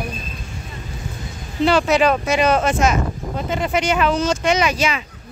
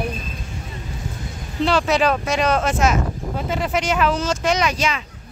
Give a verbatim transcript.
No, pero, pero, o sea, vos te referías a un hotel allá.